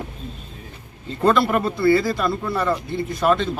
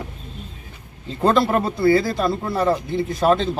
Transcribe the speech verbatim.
ఈ కూటమి ప్రభుత్వం ఏదైతే అనుకున్నారో దీనికి షార్టేజ్